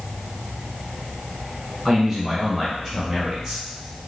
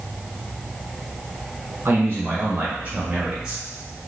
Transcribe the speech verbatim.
I'm using my own like personal memories.